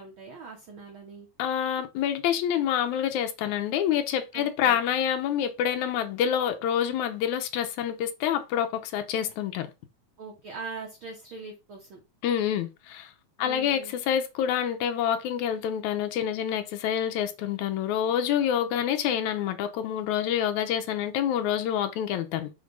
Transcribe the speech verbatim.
ఉంటాయా ఆసనాలని? ఆహ్, మెడిటేషన్ నేను మామూలుగా చేస్తానండి. మీరు చెప్పేది ఓకే. ప్రాణాయామం ఎప్పుడైనా మధ్యలో రోజు మధ్యలో స్ట్రెస్ అనిపిస్తే అప్పుడు ఒక్కొక్కసారి చేస్తుంటాను. ఓకే. ఆ స్ట్రెస్ రిలీఫ్ కోసం. హ్మ్. హ్మ్. అలాగే హ్మ్. ఎక్సర్‌సైజ్ కూడా అంటే వాకింగ్‌కెళ్తుంటాను. చిన్న చిన్న ఎక్సర్‌సైజులు చేస్తుంటాను. రోజు యోగానే చేయననమాట. ఒక మూడు రోజులు యోగా చేశానంటే మూడు రోజులు వాకింగ్‌కెళ్తాను.